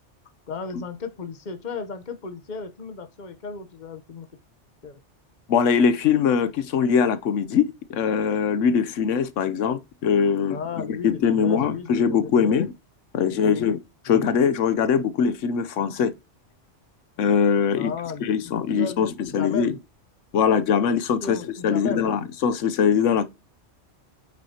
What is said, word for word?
Dans les enquêtes policières, tu as les enquêtes policières, les films d'action et quels autres films que tu aimes? Bon, les, les films qui sont liés à la comédie, euh, lui de Funès, par exemple, euh, Ah, lui, les était Funès, mémoire, oui, que j'ai c'est beaucoup aimé. excellent. Euh, j'ai- Mhm. j'ai- je regardais, je regardais beaucoup les films français, euh, et parce Ah, qu'ils sont, ils tu as sont Jamel. spécialisés. Voilà, Jamel, ils sont très Oui, spécialisés dans Jamel. la, ils sont spécialisés dans la